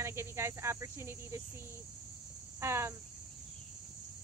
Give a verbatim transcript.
kind of give you guys the opportunity to see um,